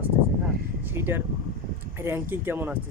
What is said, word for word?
আসতেছে, হ্যাঁ সেইটার র্যাঙ্কিং কেমন আসতেছে